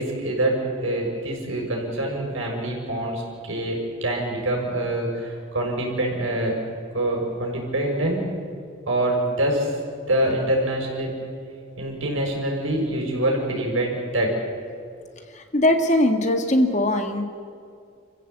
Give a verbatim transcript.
is that uh, this uh, concern family bonds ca- can become uh, condepend- uh, co- codependent, or thus the international internationally usual prevent that. That's an interesting point.